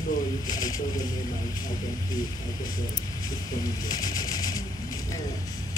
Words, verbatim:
So if I show the name, I, I can see, I get the system in there.